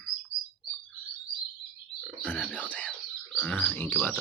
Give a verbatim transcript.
अरे इनके बात